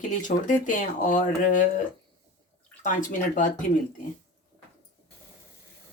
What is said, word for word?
के लिए छोड़ देते हैं और पाँच मिनट बाद फिर मिलते हैं।